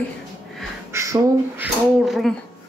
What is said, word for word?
Шоу, шоурум.